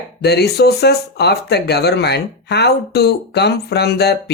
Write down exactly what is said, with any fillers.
the resources of the government have to come from the people.